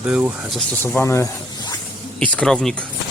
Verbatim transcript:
Był zastosowany iskrownik